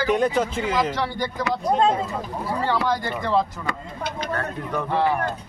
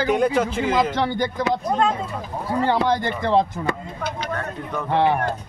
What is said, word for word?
তেলে চচ্চড়ি আমি দেখতে পাচ্ছি, তুমি আমায় দেখতে পাচ্ছ না। হ্যাঁ হ্যাঁ